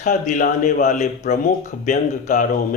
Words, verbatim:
दिलाने वाले प्रमुख व्यंग्यकारों में